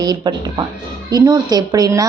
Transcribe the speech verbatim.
ஈடுபட்டுருப்பான். இன்னொருத்தர் எப்படின்னா